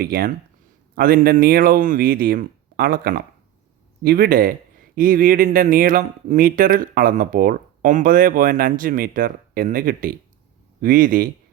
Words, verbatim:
ക്കാൻ അതിൻ്റെ നീളവും വീതിയും അളക്കണം. ഇവിടെ ഈ വീടിൻ്റെ നീളം മീറ്ററിൽ അളന്നപ്പോൾ ഒമ്പത് പോയിൻറ്റ് അഞ്ച് മീറ്റർ എന്ന് കിട്ടി. വീതി